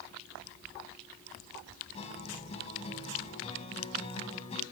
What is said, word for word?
(no speech)